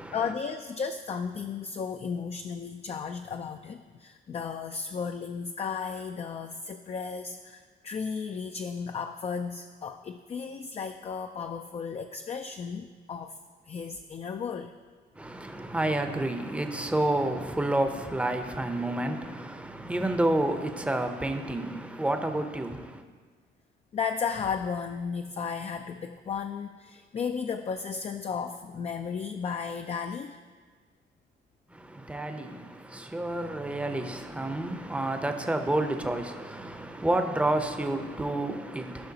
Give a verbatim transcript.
Uh, there's just something so emotionally charged about it. The swirling sky, the cypress tree reaching upwards, uh, it feels like a powerful expression of his inner world. I agree. It's so full of life and moment, even though it's a painting. What about you? That's a hard one. If I had to pick one, maybe The Persistence of Memory by Dali. Dali, sure realism. Uh, that's a bold choice. What draws you to it?